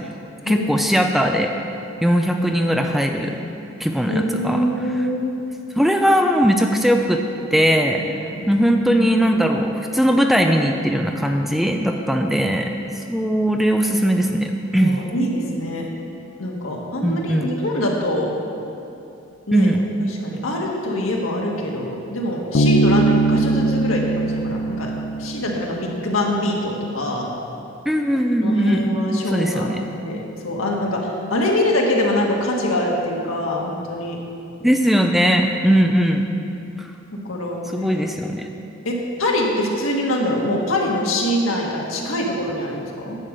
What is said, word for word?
結構シアターでよんひゃくにんぐらい入る規模のやつが、それがもうめちゃくちゃよくって、もう本当になんだろう、普通の舞台見に行ってるような感じだったんで、それおすすめですね。いいですね。なんかあんまり日本だと、ね、うん、確かにあるといえばあるけど、でも C とランドいっかしょずつぐらいって感じだから、なんか C だったらビッグバンビートとか、うんうんうん、この辺はそうですよね。そう、あのなんかあれ見るだけでもなんか価値があるっていうか、本当に。ですよね。うんうん。だからすごいですよね。え、パリって普通になんだろう、もうパリの市内に近いところにあるんですか？